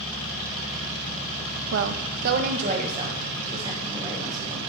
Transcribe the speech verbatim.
Well, go and enjoy yourself, she sent him away once more.